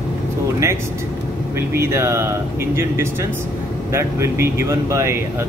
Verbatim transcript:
So next will be the engine distance that will be given by uh,